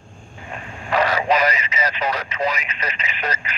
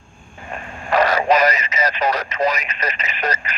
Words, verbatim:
one A's canceled at twenty fifty-six.